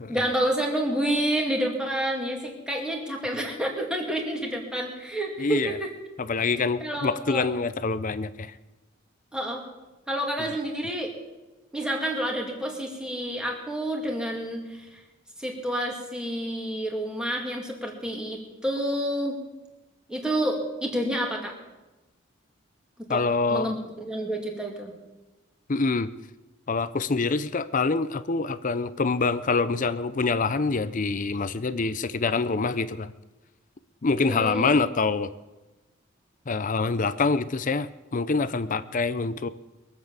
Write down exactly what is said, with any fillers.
Nggak nggak usah nungguin di depan ya sih, kayaknya capek banget nungguin di depan. Iya, apalagi kan waktu kan Kalau nggak terlalu banyak ya. oh, oh. Kalau kakak sendiri, misalkan kalau ada di posisi aku dengan situasi rumah yang seperti itu, itu idenya apa kak? Untuk Kalau mengembangkan uang dua juta itu. mm-mm. Kalau aku sendiri sih Kak, paling aku akan kembang kalau misalnya aku punya lahan ya di maksudnya di sekitaran rumah gitu kan. Mungkin halaman Hmm, atau eh, halaman belakang gitu saya mungkin akan pakai untuk